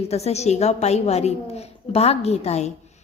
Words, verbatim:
तसं शेगाव पायी वारीत भाग घेत आहे.